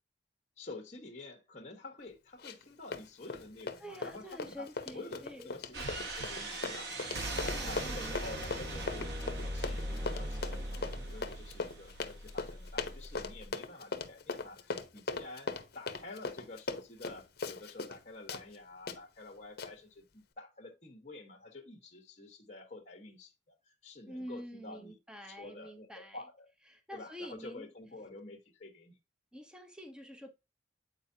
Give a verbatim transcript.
手机里面可能它会它会听到你所有的内容，对呀，然后它就很神奇。把所有的东西都给你手机的有的时候打开了蓝牙，打开了 WiFi， 甚至打开了定位嘛，它就一直其实是在后台运行的，是能够听到你说的话的，对吧？然后就会通过流媒体推给你。您相信就是说